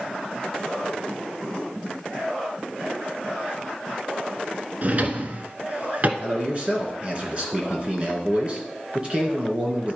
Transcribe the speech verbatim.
"Hello yourself," answered a squeaky female voice, which came from a woman with